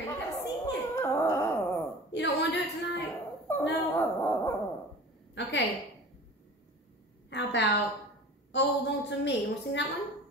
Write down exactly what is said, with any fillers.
You gotta sing it. You don't want to do it tonight? No? Okay. How about Hold On To Me? You want to sing that one?